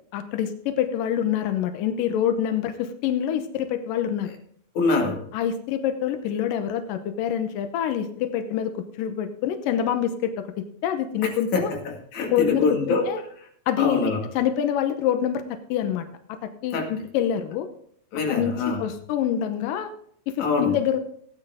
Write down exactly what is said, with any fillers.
అక్కడ ఇస్త్రీ పెట్టే వాళ్ళున్నారనమాట. ఏంటి రోడ్ నంబర్ పదిహేనులో ఇస్త్రీ పెట్టే వాళ్ళున్నారు. ఉన్నారు. ఆ ఇస్త్రీ పెట్టోళ్ళు పిల్లోడెవరో తప్పిపోయారని చెప్పి ఆళ్ళు ఇస్త్రీ పెట్టె మీద కూర్చోబెట్టుకొని చందమామ బిస్కెట్ ఒకటిస్తే అది తినుకుంటూ రోడ్డు మీద తినుకుంటూ కూర్చుంటే అది అవును. చనిపోయిన వాళ్ళది రోడ్ నంబర్ ముప్పై అనమాట. ఆ ముప్పై థర్టీ ఇంటికెళ్లారు. అక్కడి వెళ్లారు. నుంచి ఆ! వస్తూ ఉండంగా ఈ పదిహేను అవును. దగ్గర